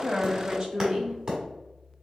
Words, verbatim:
for our research duty.